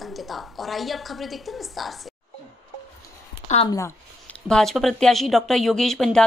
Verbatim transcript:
संकेता। और आइए अब खबरें देखते हैं विस्तार से। आमला भाजपा प्रत्याशी डॉक्टर योगेश पंडाल